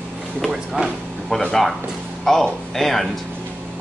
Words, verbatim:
Before it's gone. Before they're gone. Oh, and